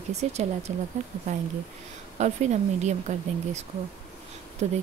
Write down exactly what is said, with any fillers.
इसे चला चला कर पकाएंगे और फिर हम मीडियम कर देंगे इसको। तो